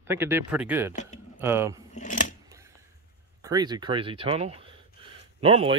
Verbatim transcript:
I think it did pretty good. Uh, crazy, crazy tunnel. Normally,